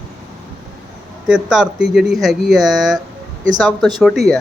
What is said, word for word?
ਤੇ ਧਰਤੀ ਜਿਹੜੀ ਹੈਗੀ ਹੈ ਇਹ ਸਭ ਤੋਂ ਛੋਟੀ ਹੈ।